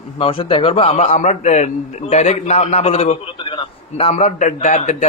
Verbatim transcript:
মামার সাথে দেখা করবো আমরা আমরা ডাইরেক্ট না না বলে দেবো আমরা